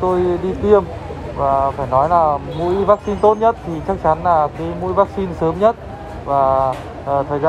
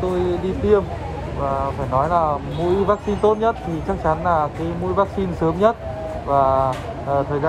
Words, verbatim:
Tôi đi tiêm và phải nói là mũi vaccine tốt nhất thì chắc chắn là cái mũi vaccine sớm nhất và uh, thời gian